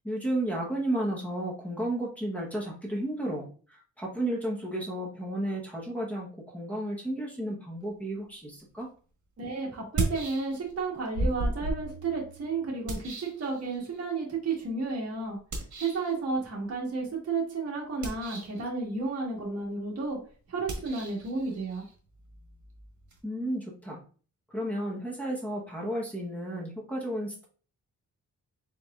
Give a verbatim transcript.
요즘 야근이 많아서 건강검진 날짜 잡기도 힘들어. 바쁜 일정 속에서 병원에 자주 가지 않고 건강을 챙길 수 있는 방법이 혹시 있을까? 네, 바쁠 때는 식단 관리와 짧은 스트레칭, 그리고 규칙적인 수면이 특히 중요해요. 회사에서 잠깐씩 스트레칭을 하거나 계단을 이용하는 것만으로도 혈액순환에 도움이 돼요. 음, 좋다. 그러면 회사에서 바로 할 수 있는 효과 좋은